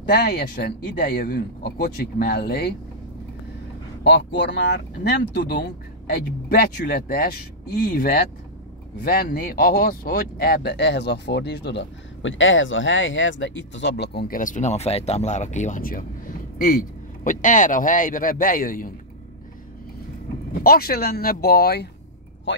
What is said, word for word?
teljesen idejövünk a kocsik mellé, akkor már nem tudunk egy becsületes ívet venni ahhoz, hogy ebbe, ehhez a fordítsd oda, hogy ehhez a helyhez, de itt az ablakon keresztül, nem a fejtámlára kíváncsiak. Így, hogy erre a helyre bejöjjünk. Az se lenne baj, ha